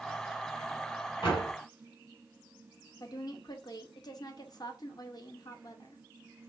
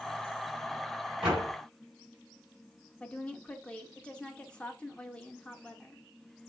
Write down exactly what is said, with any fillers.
By doing it quickly, it does not get soft and oily in hot weather.